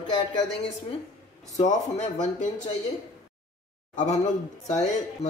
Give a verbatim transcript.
का ऐड कर देंगे इसमें। सौंफ हमें वन पिंच चाहिए। अब हम लोग सारे